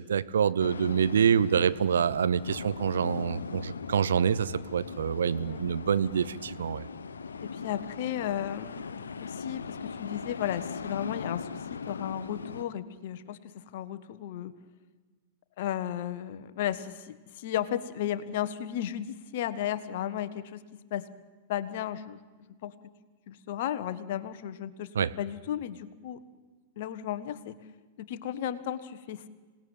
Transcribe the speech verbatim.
D'accord, de de m'aider ou de répondre à à mes questions quand j'en quand j quand j'en ai, ça, ça pourrait être, heu, ouais, une une bonne idée effectivement, ouais. Et puis après, hem, aussi parce que tu me disais, voilà, si vraiment il y a un souci, tu auras un retour et puis, heu, je pense que ce sera un retour où, heu, voilà, si si si en fait, il y a il y a un suivi judiciaire derrière, si vraiment il y a quelque chose qui se passe pas bien, je je je pense que tu tu le sauras. Alors évidemment, je je ne te le souhaite Ouais. pas du tout, mais du coup, là où je veux en venir, c'est depuis combien de temps tu fais ç